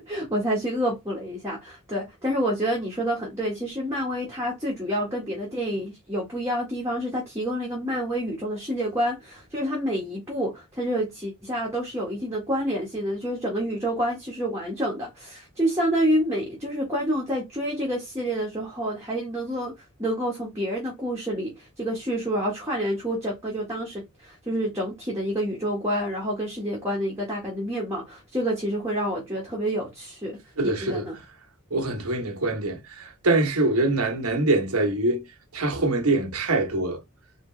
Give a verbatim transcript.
我才去恶补了一下。对，但是我觉得你说的很对，其实漫威它最主要跟别的电影有不一样的地方是它提供了一个漫威宇宙的世界观，就是它每一部它这个旗下都是有一定的关联性的，就是整个宇宙观其实是完整的，就相当于每就是观众在追这个系列的时候还能够能够从别人的故事里这个叙述，然后串联出整个就当时就是整体的一个宇宙观，然后跟世界观的一个大概的面貌，这个其实会让我觉得特别有趣。是的，是的，我很同意你的观点，但是我觉得难难点在于它后面电影太多了，